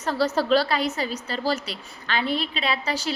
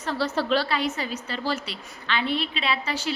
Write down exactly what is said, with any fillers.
संग सगळं काही सविस्तर बोलते. आणि इकडे आता शिला